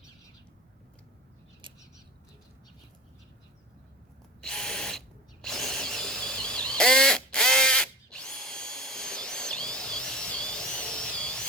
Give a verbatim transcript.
(no speech)